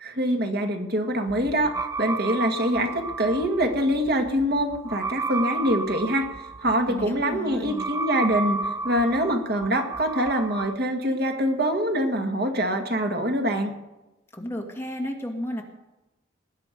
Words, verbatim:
Khi mà gia đình chưa có đồng ý đó, bệnh viện là sẽ giải thích kỹ về cái lý do chuyên môn và các phương án điều trị ha. Họ thì Mình cũng hiểu lắng nghe ý rồi. kiến gia đình và nếu mà cần đó, có thể là mời thêm chuyên gia tư vấn để mà hỗ trợ trao đổi nữa bạn. Cũng được ha, nói chung á là